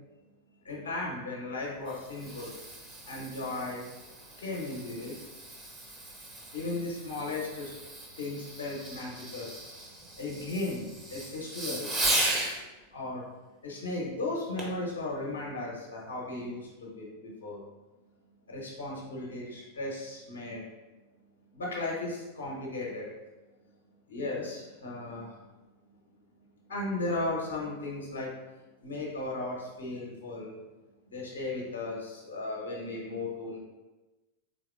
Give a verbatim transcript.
A time when life was simple and joy came into it. Even the smallest things felt magical. A game, a festival, or a snake. Those memories are remind us how we used to be before. Responsibility, stress made, but life is complicated. Yes, uh, and there are some things like make our hearts feel full. They stay with us uh, when we move to